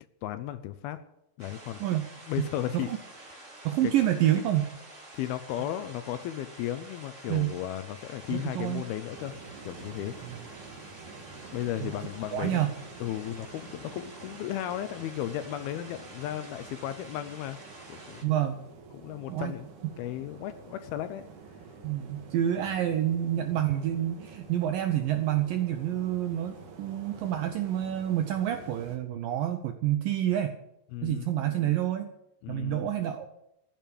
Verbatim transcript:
toán bằng tiếng Pháp đấy. Còn Ôi, bây giờ thì nó, nó không cái, chuyên về tiếng không? Thì nó có nó có chuyên về tiếng, nhưng mà kiểu ừ. uh, nó sẽ phải thi hai thôi. cái môn đấy nữa cơ, kiểu như thế. Bây giờ thì bằng bằng đấy nhờ. Ừ, nó cũng nó cũng cũng tự hào đấy, tại vì kiểu nhận bằng đấy nó nhận ra đại sứ quán nhận bằng cơ mà. Vâng. Cũng là một trong những cái oách oách select đấy. Ừ. Chứ ai nhận bằng trên, như bọn em chỉ nhận bằng trên kiểu như nó thông báo trên một trang web của của nó, của thi ấy. Ừ. Nó chỉ thông báo trên đấy thôi là ừ. mình đỗ hay đậu.